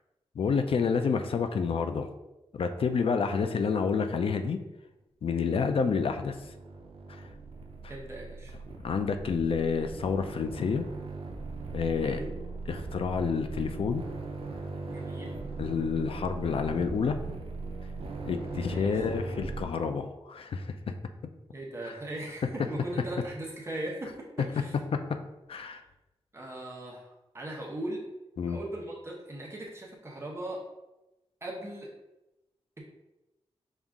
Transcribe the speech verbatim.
بقول لك إيه، انا لازم اكسبك النهارده. رتب لي بقى الاحداث اللي انا هقول لك عليها دي من الاقدم للاحدث. ابدأ يا باشا. عندك ال- الثوره الفرنسيه، آه، اختراع التليفون، جميل. الحرب العالميه الاولى، اكتشاف عظيم. الكهرباء. ايه ده ايه المفروض ثلاث احداث كفايه. آه انا هقول هقول مم. بالمنطق ان اكيد اكتشاف الكهرباء قبل